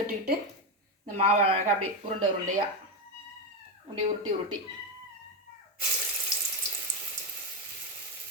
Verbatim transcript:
தட்டிக்கிட்டு இந்த மாவை அழகாக அப்படியே உருண்டை உருண்டையாக அப்படியே உருட்டி உருட்டி